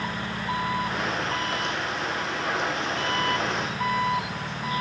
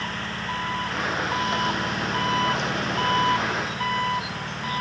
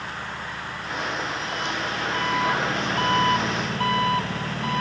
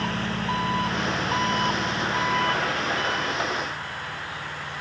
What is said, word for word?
(no speech)